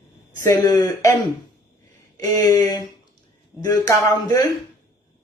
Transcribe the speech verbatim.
c'est le M. Et de quarante-deux,